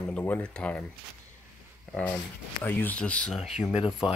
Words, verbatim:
In the wintertime, um, I use this uh, humidifier.